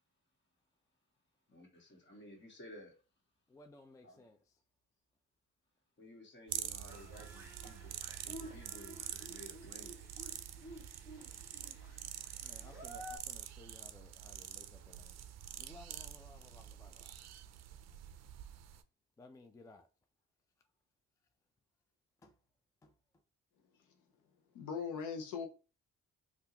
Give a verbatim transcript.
Don't make sense. I mean, if you say that. What don't make uh, sense? When you were saying you don't know how to write Hebrew, Hebrew is a native language. Man, I'm gonna, I'm gonna show you how to how to make up a language. That means get out. Bro ran so.